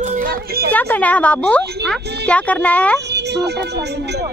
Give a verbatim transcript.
क्या करना है बाबू? क्या करना है?